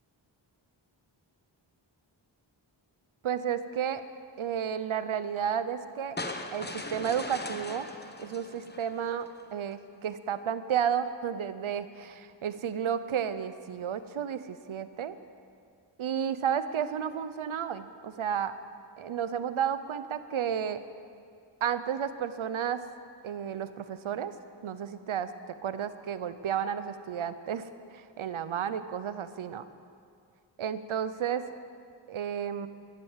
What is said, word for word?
Pues es que eh, la realidad es que el sistema educativo es un sistema eh, que está planteado desde el siglo que dieciocho, diecisiete, y sabes que eso no funciona hoy. O sea, nos hemos dado cuenta que antes las personas, eh, los profesores, no sé si te, te acuerdas que golpeaban a los estudiantes en la mano y cosas así, ¿no? Entonces, eh,